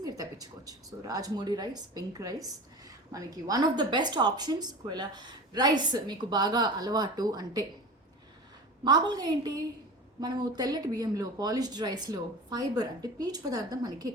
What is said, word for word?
మీరు తెప్పించుకోవచ్చు. So రాజ్మూడి rice, pink rice మనకి one of the best options. ఒకవేళ రైస్ మీకు బాగా అలవాటు అంటే, మామూలుగా ఏంటి మనము తెల్లటి బియ్యంలో పాలిష్డ్ రైస్లో ఫైబర్ అంటే పీచు పదార్థం మనకి